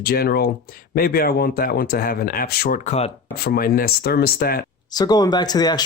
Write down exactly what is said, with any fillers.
general. Maybe I want that one to have an app shortcut for my Nest thermostat. So going back to the actual